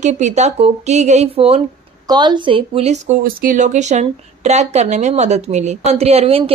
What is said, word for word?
के पिता को की गई फोन कॉल से पुलिस को उसकी लोकेशन ट्रैक करने में मदद मिली। मंत्री अरविंद